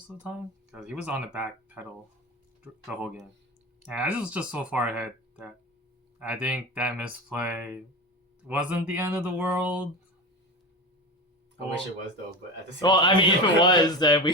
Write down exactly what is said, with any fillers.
of the time because he was on the back pedal the whole game. And I was just so far ahead that I think that misplay wasn't the end of the world. I wish it was though, but at the same well, time. Well, I mean, if it was, then we